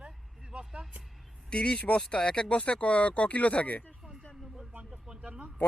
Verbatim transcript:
তিরিশ বস্তা। এক এক বস্তায় ক কিলো থাকে?